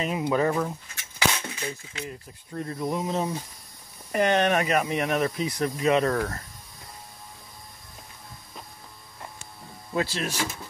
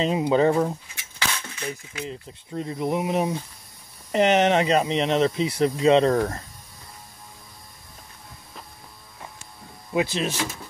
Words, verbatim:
whatever. Basically it's extruded aluminum. And I got me another piece of gutter, which is